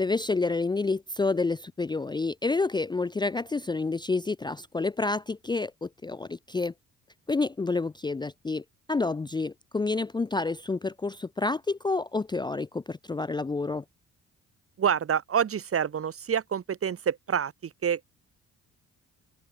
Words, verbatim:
Deve scegliere l'indirizzo delle superiori e vedo che molti ragazzi sono indecisi tra scuole pratiche o teoriche. Quindi volevo chiederti, ad oggi conviene puntare su un percorso pratico o teorico per trovare lavoro? Guarda, oggi servono sia competenze pratiche